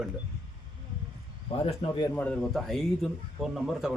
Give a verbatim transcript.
ಫಾರೆಸ್ಟ್ನವ್ರು ಏನು ಮಾಡಿದ್ರು ಗೊತ್ತಾ, ಐದು ಫೋನ್ ನಂಬರ್ ತಗೊಂಡು